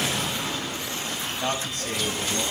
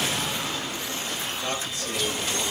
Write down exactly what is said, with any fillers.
Not to say